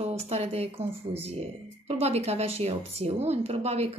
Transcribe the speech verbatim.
o stare de confuzie. Probabil că avea și ea opțiuni, probabil că